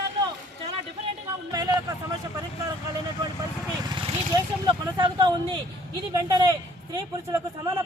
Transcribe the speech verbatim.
చాలా డిఫరెంట్గా ఉంది. మహిళల యొక్క సమస్య పరిష్కారం కాలేనటువంటి పరిస్థితి ఈ దేశంలో కొనసాగుతూ ఉంది. ఇది వెంటనే స్త్రీ పురుషులకు సమాన